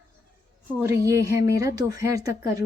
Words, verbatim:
और ये है मेरा दोपहर तक का